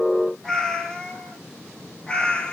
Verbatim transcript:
(no speech)